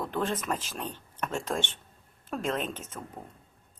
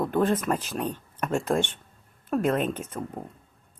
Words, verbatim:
Дуже смачний, але той ж, ну, біленький суп був.